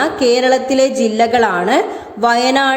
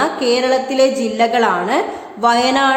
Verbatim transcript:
കേരളത്തിലെ ജില്ലകളാണ് വയനാട്,